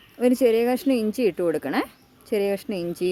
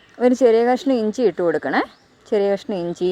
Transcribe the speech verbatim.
ഒരു ചെറിയ കഷ്ണം ഇഞ്ചി ഇട്ട് കൊടുക്കണേ. ചെറിയ കഷ്ണം ഇഞ്ചി,